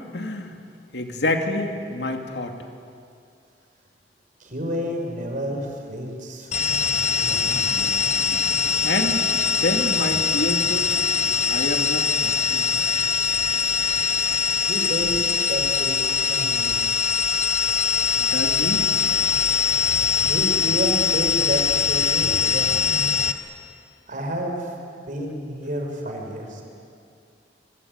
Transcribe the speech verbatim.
Exactly my thought. Q A never fails. And then my P M said, I am not asking. He says that he does he? He even says that he I have been here five years.